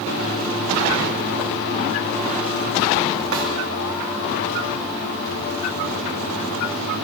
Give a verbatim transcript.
(no speech)